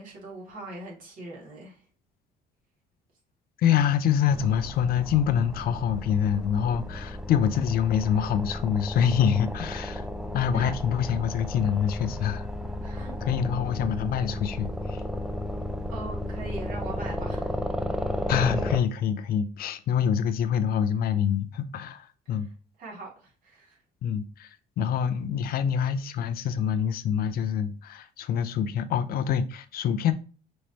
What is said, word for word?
吃都不胖也很气人哎。对呀，就是怎么说呢，既不能讨好别人，然后对我自己又没什么好处，所以，哎，我还挺不想要这个技能的，确实。可以的话，我想把它卖出去。哦，可以，让我买吧。可以，可以，可以。如果有这个机会的话，我就卖给你。嗯太好了。嗯。然后你还你还喜欢吃什么零食吗？就是除了薯片，哦哦对，薯片